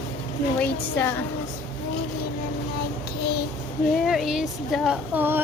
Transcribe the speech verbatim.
Wait sa... Where is the oil?